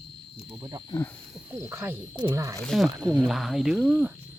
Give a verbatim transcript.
บ่บ่ดอกกุ้งไข่กุ้งหลายเด้อกุ้งหลายเด้อ